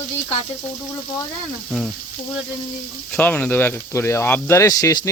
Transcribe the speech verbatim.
কাঁচের কৌটোগুলো পাওয়া যায় না, ওগুলো টেনে দিয়েছি। সব এনে দেবো এক এক করে, আবদারের শেষ নেই।